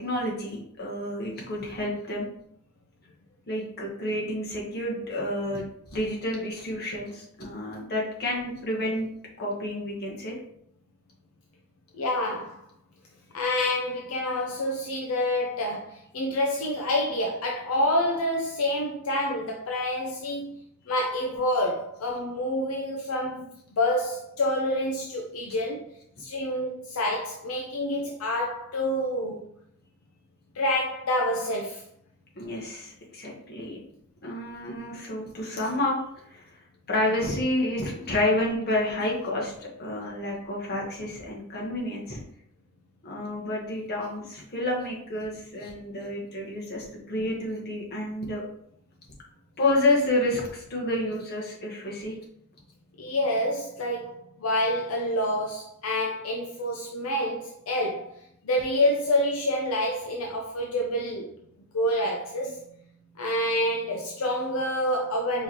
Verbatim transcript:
technology, uh, it could help them, like uh, creating secure uh, digital distributions uh, that can prevent copying, we can say. Yeah, and we can also see that uh, interesting idea at all the same time the privacy might evolve, uh, moving from burst tolerance to hidden streaming sites, making it hard to track ourselves. Yes, exactly. Uh, so to sum up, privacy is driven by high cost, uh, lack of access, and convenience. Uh, but it harms filmmakers, and uh, it reduces the creativity and uh, poses the risks to the users, if we see. Yes, like while a laws and enforcement help, the real solution lies in affordable goal access and stronger awareness.